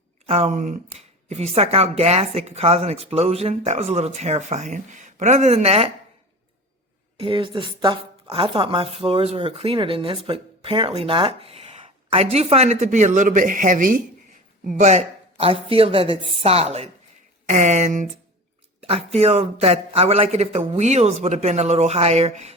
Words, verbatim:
Um, if you suck out gas, it could cause an explosion. That was a little terrifying. But other than that, here's the stuff. I thought my floors were cleaner than this, but apparently not. I do find it to be a little bit heavy, but I feel that it's solid. And I feel that I would like it if the wheels would have been a little higher